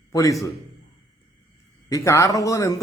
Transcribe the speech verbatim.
Police. ഈ കാരണഭൂതൻ എന്ത്